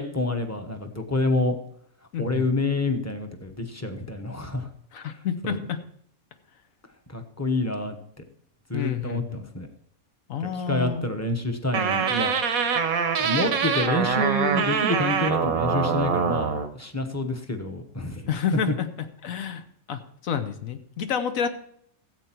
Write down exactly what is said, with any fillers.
いっぽんあればなんかどこでも俺うめえみたいなことができちゃうみたいなのがそうかっこいいなってずーっと思ってますね。機会あったら練習したいなって。持ってて練習できる環境だと練習してないからまあしなそうですけどあ、そうなんですね。ギター持ってらっ